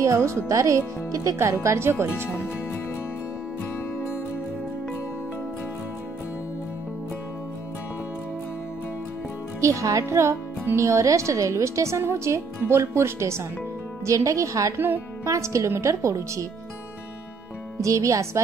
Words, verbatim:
ଆଉ ସୂତାରେ କେତେ କାରୁକାର୍ଯ୍ୟ କରିଛନ୍। इ हाट रो नियरेस्ट रेलवे स्टेशन होचे बोलपुर स्टेशन, जेंटा कि हाट नु पांच किलोमीटर पड़ुछि। जे भी आसबार